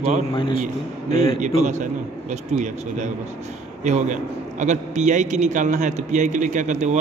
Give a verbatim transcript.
तो minus two ये plus है ना, प्लस टू एक्स हो जाएगा बस, ये हो गया। अगर पी आई की निकालना है तो पी आई के लिए क्या करते हैं,